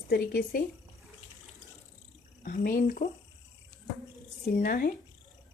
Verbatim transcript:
इस तरीके से हमें इनको सिलना है।